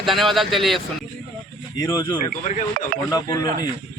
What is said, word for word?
ధన్యవాదాలు తెలియజేస్తున్నాను. ఈరోజు కొండాపూర్లోని